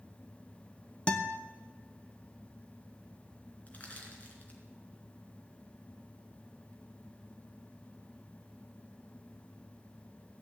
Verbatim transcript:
(no speech)